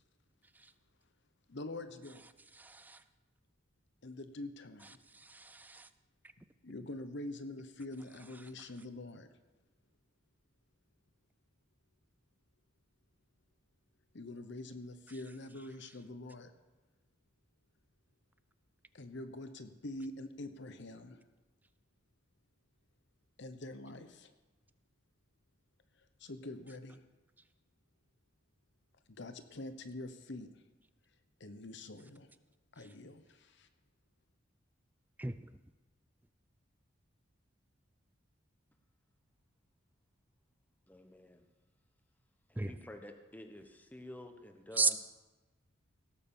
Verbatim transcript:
The Lord's will. In the due time, you're going to raise him in the fear and the adoration of the Lord. You're going to raise him in the fear and adoration of the Lord. And you're going to be an Abraham in their life. So get ready. God's planting your feet in new soil. I yield. Amen. And we pray that it is sealed and done